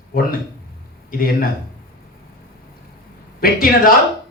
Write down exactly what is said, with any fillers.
ஒன்று. இது என்ன? வெட்டினதால்